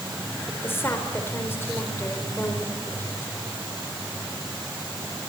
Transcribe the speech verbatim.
the sap that turns to nectar in velvet.